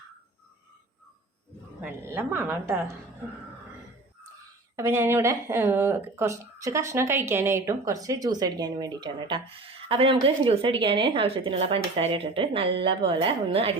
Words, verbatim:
നല്ല മണം കേട്ടോ. അപ്പോൾ ഞാനിവിടെ കുറച്ച് കഷ്ണം കഴിക്കാനായിട്ടും കുറച്ച് ജ്യൂസ് അടിക്കാനും വേണ്ടിയിട്ടാണ് കേട്ടോ. അപ്പോൾ നമുക്ക് ജ്യൂസ് അടിക്കാൻ ആവശ്യത്തിനുള്ള പഞ്ചസാര ഇട്ടിട്ട് നല്ല പോലെ ഒന്ന് അടി